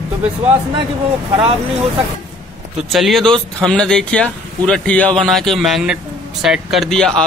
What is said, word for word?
तो विश्वास ना कि वो खराब नहीं हो सकता। तो चलिए दोस्त, हमने देखिया पूरा ठिया बना के मैग्नेट सेट कर दिया।